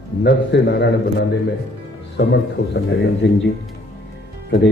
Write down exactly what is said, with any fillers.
नर से नारायण बनाने में समर्थ हो सके। नरेंद्र सिंह जी।